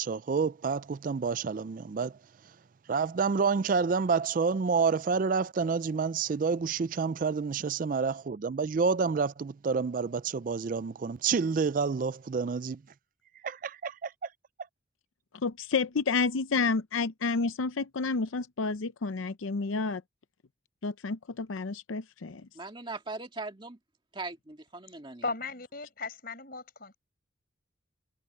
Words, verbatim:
خب بعد گفتم باش الان میام. بعد رفتم ران کردم، بچه‌ها معارفه رو رفتن آجی، من صدای گوشی کم کردم نشستم عرق خوردم. بعد یادم رفته بود دارم برای بچه‌ها بازی ران میکنم. چهل دقیقه لاف بودن آجی. خب سپید عزیزم، اگه امیرسان فکر کنم میخواست بازی کنه، اگه میاد لطفا کدو براش بفرست. منو نفر چندم تایید میدی خانم نانی؟ با منی؟ پس منو مد کن.